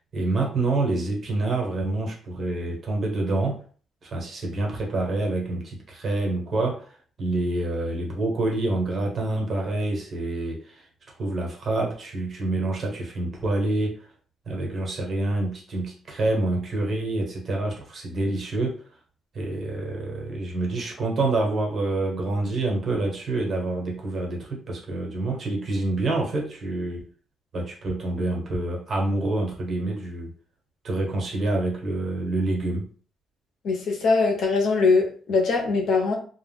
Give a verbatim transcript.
Et maintenant, les épinards, vraiment, je pourrais tomber dedans. Enfin, si c'est bien préparé avec une petite crème ou quoi. Les, euh, les brocolis en gratin, pareil, c'est, je trouve la frappe. Tu, tu mélanges ça, tu fais une poêlée avec, j'en sais rien, une petite, une petite crème ou un curry, et cetera. Je trouve que c'est délicieux. Et, euh, et je me dis, je suis content d'avoir euh, grandi un peu là-dessus et d'avoir découvert des trucs parce que du moment que tu les cuisines bien, en fait, tu, bah, tu peux tomber un peu amoureux, entre guillemets, du, te réconcilier avec le, le légume. Mais c'est ça, euh, t'as raison. Le... Bah, déjà, mes parents.